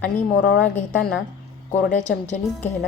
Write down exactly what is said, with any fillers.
आणि मोरावळा घेताना कोरड्या चमच्यानीच घ्यायला